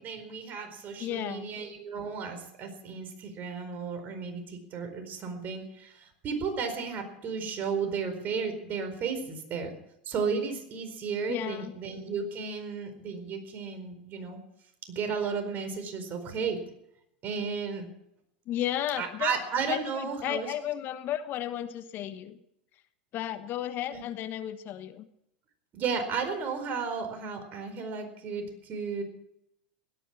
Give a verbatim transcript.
Then we have social Yeah. media, you know, as as Instagram or, or maybe TikTok or something. People doesn't have to show their fa- their faces there, so it is easier. Then Yeah. then you can then you can you know get a lot of messages of hate, and Yeah. I I, That I I don't for- know I, how. I remember what I want to say you, but go ahead and then I will tell you. Yeah, I don't know how how Angela could could